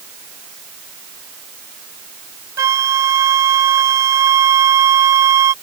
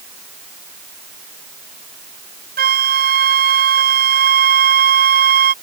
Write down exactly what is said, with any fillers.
(no speech)